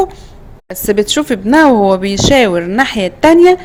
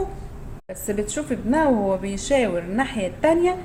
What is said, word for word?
بس بتشوف ابنها وهو بيشاور الناحية التانية